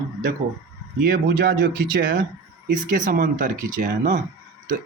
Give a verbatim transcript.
देखो ये भुजा जो खींचे हैं इसके समांतर खींचे हैं ना, तो